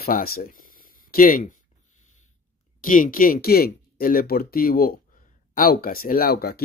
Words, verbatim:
fase. ¿Quién? ¿Quién, quién, quién? El Deportivo Aucas, el Aucas.